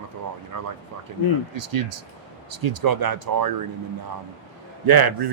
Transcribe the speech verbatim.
I thought, oh, you know, like fucking, mm. you know, this kid's, this kid's got that tiger in him, and um, yeah, really.